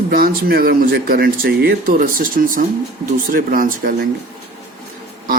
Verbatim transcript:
Branch में अगर मुझे करंट चाहिए तो रेजिस्टेंस हम दूसरे ब्रांच का लेंगे।